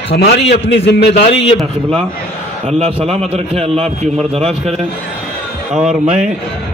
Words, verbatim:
हमारी अपनी जिम्मेदारी ये क़िबला, अल्लाह सलामत रखे, अल्लाह आपकी उम्र दराज करे। और मैं